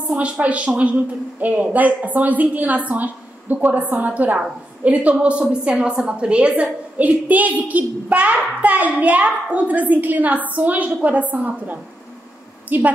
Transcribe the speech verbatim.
são as paixões, é, da, são as inclinações do coração natural. Ele tomou sobre si a nossa natureza, ele teve que batalhar contra as inclinações do coração natural. Que